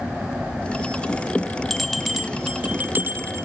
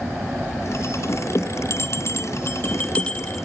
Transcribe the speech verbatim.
(no speech)